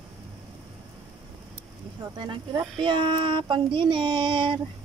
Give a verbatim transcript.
Isaw tayo ng tilapia pang dinner.